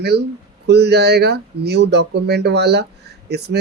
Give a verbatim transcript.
खुल जाएगा new document वाला। इसमें